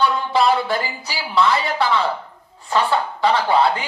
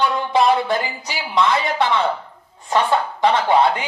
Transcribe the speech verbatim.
రూపాలు ధరించి మాయ తన సస తనకు అధీ